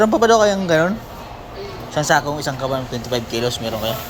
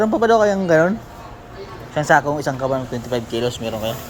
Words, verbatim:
Meron pa ba daw kayang gano'n? Isang sakong, isang kaban, twenty-five kilos, meron kayo?